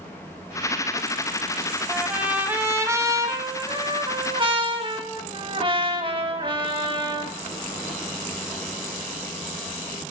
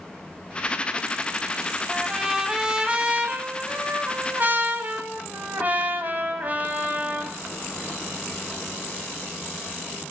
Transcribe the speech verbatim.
(no speech)